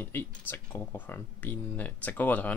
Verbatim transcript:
誒，直嗰個響邊咧？直嗰個就響